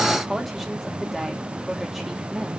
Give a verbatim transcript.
politicians of the day for her chief men.